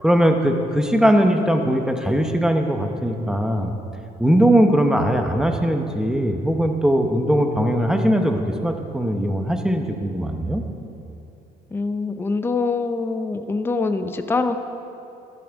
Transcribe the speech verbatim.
그러면 그 그 시간은 일단 보니까 자유 시간인 것 같으니까 운동은 그러면 아예 안 하시는지 혹은 또 운동을 병행을 하시면서 그렇게 스마트폰을 이용을 하시는지 궁금하네요. 음 운동 운동은 이제 따로